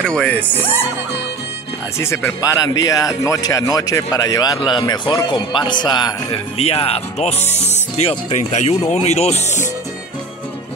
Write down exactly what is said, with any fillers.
Héroes. Así se preparan día, noche a noche para llevar la mejor comparsa el día dos, día treinta y uno, uno y dos.